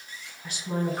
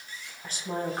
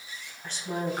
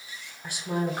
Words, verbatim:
Acho que, mano,